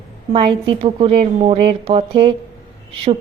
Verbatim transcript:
মাইতি পুকুরের মোড়ের পথে